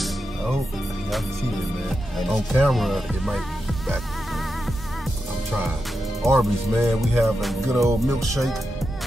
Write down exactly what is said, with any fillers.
I don't, y'all seen it, man. And on camera, it might be backwards, man. I'm trying. Arby's, man, we have a good old milkshake.